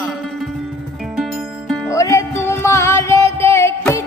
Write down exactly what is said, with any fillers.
ওরে তোমারে দেখি